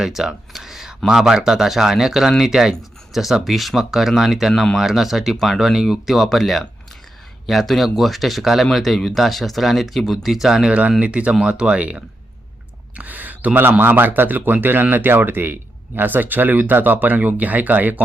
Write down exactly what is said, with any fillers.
महाभारतात अशा अनेक रणनीती आहेत, जसं भीष्म, कर्ण आणि त्यांना मारण्यासाठी पांडवांनी युक्ती वापरल्या. यातून एक गोष्ट शिकायला मिळते, युद्धात शस्त्रांनी इतकी बुद्धीचं आणि रणनीतीचं महत्त्व आहे. तुम्हाला महाभारतातील कोणती रणनीती आवडते? याचं छल युद्धात वापरणं योग्य आहे का हे